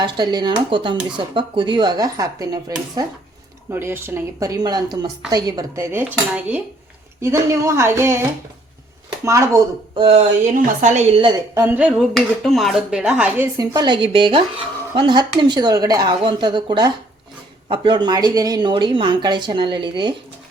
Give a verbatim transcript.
ಲಾಸ್ಟಲ್ಲಿ ನಾನು ಕೊತ್ತಂಬರಿ ಸೊಪ್ಪ ಕುದಿಯುವಾಗ ಹಾಕ್ತೀನಿ ಫ್ರೆಂಡ್ಸ್. ನೋಡಿ ಎಷ್ಟು ಚೆನ್ನಾಗಿ ಪರಿಮಳ ಅಂತೂ ಮಸ್ತಾಗಿ ಬರ್ತಾಯಿದೆ ಚೆನ್ನಾಗಿ. ಇದನ್ನು ನೀವು ಹಾಗೆ ಮಾಡ್ಬೋದು, ಏನು ಮಸಾಲೆ ಇಲ್ಲದೆ, ಅಂದರೆ ರುಬ್ಬಿ ಬಿಟ್ಟು ಮಾಡೋದು ಬೇಡ. ಹಾಗೆ ಸಿಂಪಲ್ಲಾಗಿ ಬೇಗ ಒಂದು ಹತ್ತು ನಿಮಿಷದೊಳಗಡೆ ಆಗುವಂಥದ್ದು ಕೂಡ ಅಪ್ಲೋಡ್ ಮಾಡಿದ್ದೀನಿ ನೋಡಿ, ಮಾಂಕಾಳಿ ಚಾನಲಲ್ಲಿದೆ.